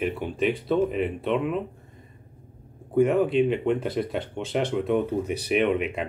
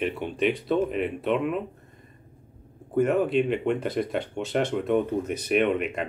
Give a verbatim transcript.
el contexto, el entorno. Cuidado a quién le cuentas estas cosas, sobre todo tus deseos de cambiar.